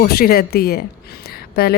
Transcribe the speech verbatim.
खुशी रहती है। पहले